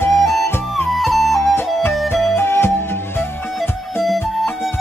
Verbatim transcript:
(no speech)